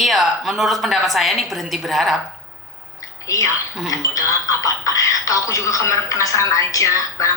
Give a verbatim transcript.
Iya, menurut pendapat saya nih berhenti berharap. Iya, hmm. udah apa-apa. Kalau aku juga kemarin penasaran aja barang